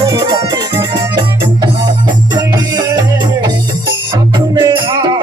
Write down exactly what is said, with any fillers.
(no speech)